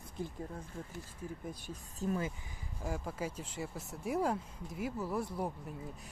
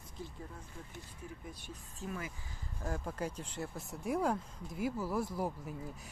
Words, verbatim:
Скільки? Раз, два, три, чотири, п'ять, шість, сіми пакетів, що я посадила, дві було злоблені.